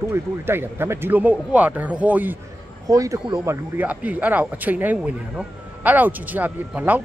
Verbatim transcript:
တို့တွေတို့တွေတိုက်တယ်ဒါပေမဲ့ဒီလိုမဟုတ်အခုကဟော်ကြီးဟော်ကြီးတစ်ခုလုံးမှာလူတွေကအပြည့်အဲ့ဒါကိုအချိန်တိုင်းဝင်နေတာနော်အဲ့ဒါကိုကြည့်ချင်အပြည့်ဘလောက်